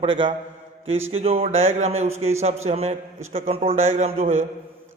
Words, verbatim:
पड़ेगा कि इसके जो डायग्राम है उसके हिसाब से हमें इसका कंट्रोल डायग्राम जो है